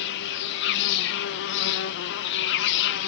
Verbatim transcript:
(no speech)